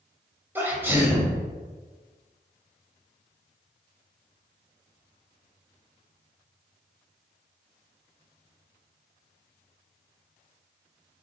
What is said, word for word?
Right.